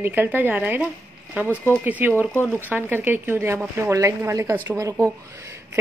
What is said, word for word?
निकलता जा रहा है ना, हम उसको किसी और को नुकसान करके क्यों दें, हम अपने ऑनलाइन वाले कस्टमर को